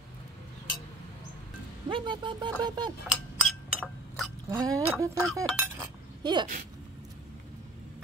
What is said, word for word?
Beb, beb, beb, beb, beb, beb. Beb, beb, beb, beb. Hier.